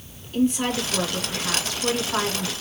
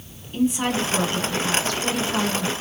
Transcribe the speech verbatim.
Inside the project we have forty-five